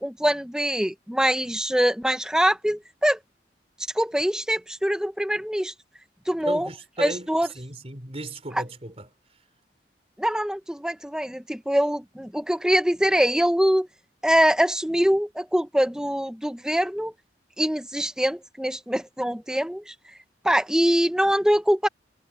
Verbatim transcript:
um plano B mais, mais rápido. Ah, desculpa, isto é a postura de um primeiro-ministro. Tomou gostei, as dores... Sim, sim. Diz desculpa, ah, desculpa. Não, não, não, tudo bem, tudo bem. Tipo, ele, o que eu queria dizer é, ele uh, assumiu a culpa do, do governo inexistente, que neste momento não temos, pá, e não andou a culpar